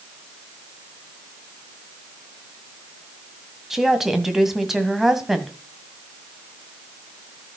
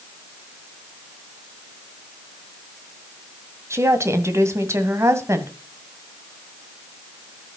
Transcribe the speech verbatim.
She ought to introduce me to her husband.